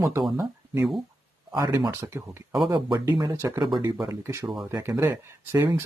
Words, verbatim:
ಮೊತ್ತವನ್ನ ನೀವು R D ಮಾಡ್ಸಕ್ಕೆ ಹೋಗಿ. ಅವಾಗ ಬಡ್ಡಿ ಮೇಲೆ ಚಕ್ರ ಬಡ್ಡಿ ಬರಲಿಕ್ಕೆ ಶುರುವಾಗುತ್ತೆ. ಯಾಕೆಂದ್ರೆ ಸೇವಿಂಗ್ಸ್